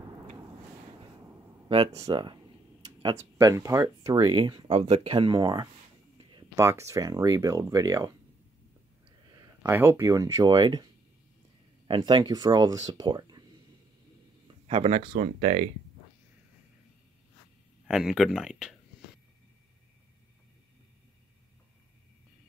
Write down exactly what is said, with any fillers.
That's, uh, that's been part three of the Kenmore box fan rebuild video. I hope you enjoyed, and thank you for all the support. Have an excellent day, and good night.